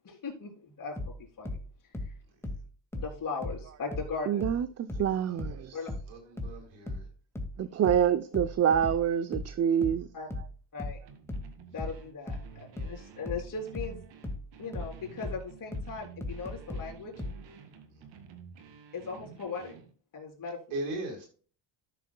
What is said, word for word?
That's gonna be funny. The flowers, like the garden. Not the flowers. The plants, the flowers, the trees. Right. That'll be that. And it's, and it's just means, you know, because at the same time, if you notice the language, it's almost poetic and it's metaphor. It is.